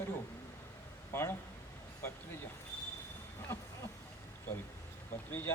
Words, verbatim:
કર્યું પણ ભત્રીજા સોરી ભત્રીજા